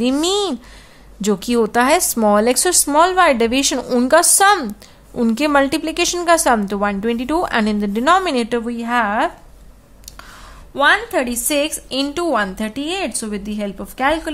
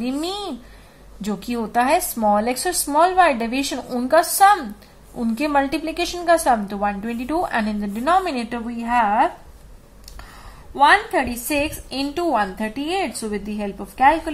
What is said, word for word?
Mean जो कि होता है स्मॉल एक्स और स्मॉल वाई डेविएशन उनका सम, उनके मल्टीप्लीकेशन का सम, तो one twenty two and in the denominator we have one thirty-six into one thirty-eight. So with the help of calculator